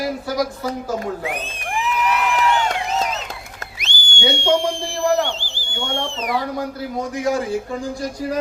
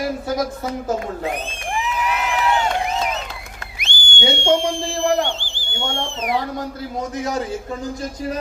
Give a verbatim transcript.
సేవక్ సంఘ్ తమ్ముళ్ళ ఎంతో మంది ఇవాళ ఇవాళ ప్రధానమంత్రి మోదీ గారు ఎక్కడి నుంచి వచ్చిన